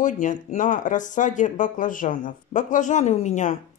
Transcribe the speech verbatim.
Сегодня на рассаде баклажанов. Баклажаны у меня